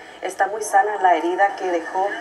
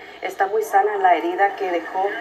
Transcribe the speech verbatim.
Está muy sana la herida que dejó